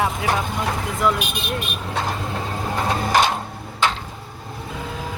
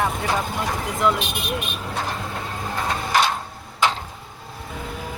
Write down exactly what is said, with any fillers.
বাপরে বাপ, নদীতে জল হয়েছে রে।